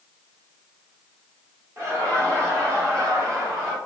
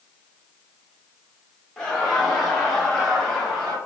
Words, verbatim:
(no speech)